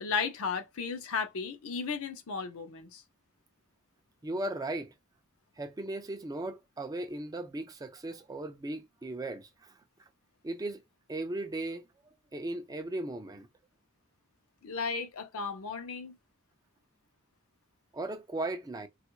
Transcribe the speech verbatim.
A light heart feels happy even in small moments. You are right. Happiness is not away in the big success or big events. It is every day in every moment. Like a calm morning. Or a quiet night.